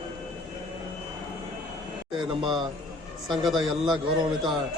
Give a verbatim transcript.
ನಮ್ಮ ಸಂಘದ ಎಲ್ಲ ಗೌರವಾನ್ವಿತ